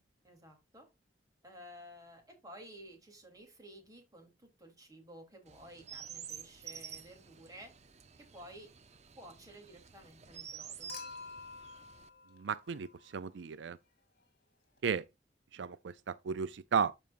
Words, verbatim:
Esatto. Ehm, e poi ci sono i frighi con tutto il cibo che vuoi, carne, pesce, verdure, che puoi cuocere direttamente nel brodo. Ma quindi possiamo dire che, diciamo, questa curiosità